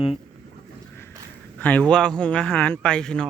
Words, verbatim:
ให้วัวหุงอาหารไปพี่น้อง